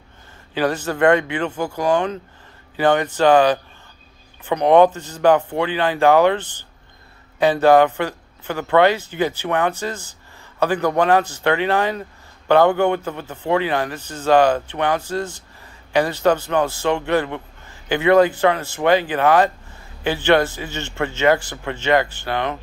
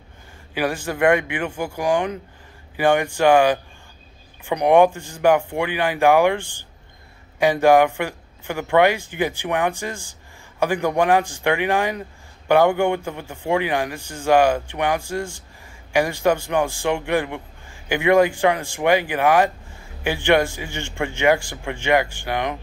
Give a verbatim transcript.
You know, this is a very beautiful cologne. You know, it's uh, from Alt. This is about forty-nine dollars. And uh, for, for the price, you get two ounces. I think the one ounce is thirty-nine dollars. But I would go with the, with the forty-nine dollars. This is uh, two ounces. And this stuff smells so good. If you're like starting to sweat and get hot, it just, it just projects and projects, you know?